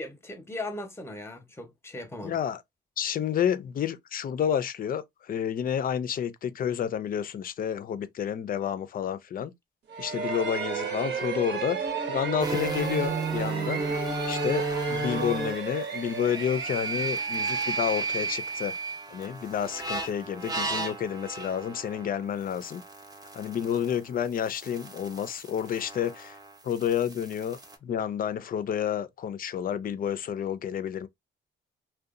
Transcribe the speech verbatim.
Bir, bir anlatsana ya. Çok şey yapamadım. Ya şimdi bir şurada başlıyor. Ee, yine aynı şekilde köy zaten biliyorsun işte Hobbitlerin devamı falan filan. İşte Bilbo Baggins'i falan Frodo orada. Gandalf ile geliyor bir anda. İşte Bilbo'nun evine. Bilbo'ya diyor ki hani yüzük bir daha ortaya çıktı. Hani bir daha sıkıntıya girdik. Yüzüğün yok edilmesi lazım. Senin gelmen lazım. Hani Bilbo diyor ki ben yaşlıyım. Olmaz. Orada işte Frodo'ya dönüyor. Bir anda hani Frodo'ya konuşuyorlar. Bilbo'ya soruyor o gelebilir mi?